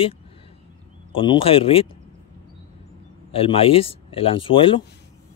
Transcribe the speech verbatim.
con un high reed, el maíz, el anzuelo